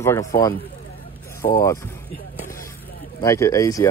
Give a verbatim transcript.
If I can find five, make it easier.